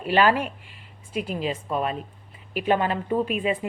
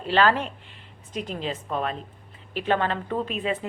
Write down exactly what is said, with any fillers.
ఇలానే స్టిచ్చింగ్ చేసుకోవాలి. ఇట్లా మనం టూ పీసెస్ని